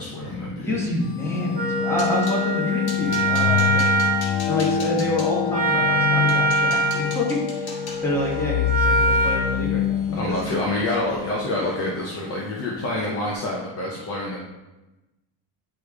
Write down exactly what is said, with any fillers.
He was unanimous. I, I was watching the Dream Team. Uh, so like said they were all talking about how Scotty got drafted. They're like, yeah, he's the second best player in the league right now. I don't know if you. I mean, you gotta. You also gotta look at it this way. Like, if you're playing alongside the best player in the